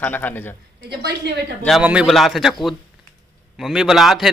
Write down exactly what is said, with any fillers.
खाना खाने जा जा मम्मी बुलाते जा कूद मम्मी बुलाते